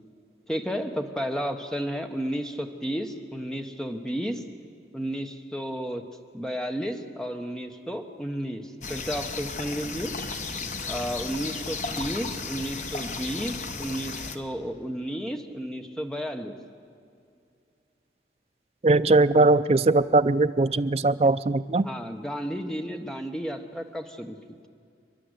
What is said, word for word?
ठीक है, तो पहला ऑप्शन है उन्नीस सौ तीस, उन्नीस सौ बीस, उन्नीस सौ बयालीस और उन्नीस सौ उन्नीस। फिर से ऑप्शन सुन लीजिए, उन्नीस सौ तीस, उन्नीस सौ बीस, उन्नीस सौ उन्नीस, उन्नीस सौ बयालीस। अच्छा, एक बार और फिर से बता दीजिए क्वेश्चन के साथ ऑप्शन लिखना। हाँ, गांधी जी ने दांडी यात्रा कब शुरू की थी?